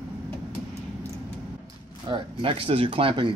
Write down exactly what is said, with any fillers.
All right, next is your clamping